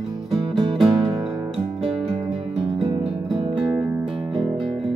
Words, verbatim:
(no speech)